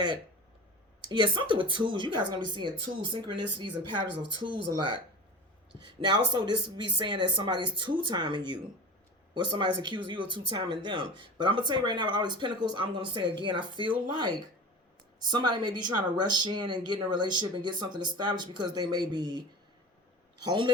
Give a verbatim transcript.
yeah, something with tools. You guys are going to be seeing tools, synchronicities, and patterns of tools a lot. Now, also, this would be saying that somebody's two-timing you, or somebody's accusing you of two-timing them. But I'm going to tell you right now, with all these pentacles, I'm going to say again, I feel like somebody may be trying to rush in and get in a relationship and get something established because they may be homeless.